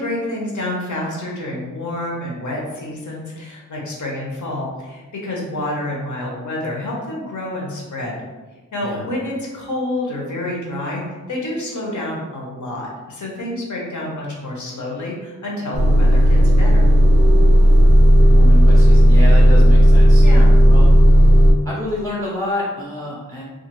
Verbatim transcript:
break things down faster during warm and wet seasons like spring and fall because water and mild weather help them grow and spread. Now, Yeah. when it's cold or very dry, they do slow down a lot. So things break down much more slowly until the weather gets better. Warm and wet season. Yeah, that does make sense. Yeah. Well, I've really learned a lot, uh, and